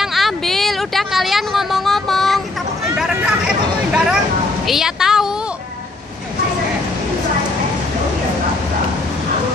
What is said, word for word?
Yang ambil, udah kalian ngomong-ngomong. Kita mau bareng dong, eh mau bareng. Iya tahu.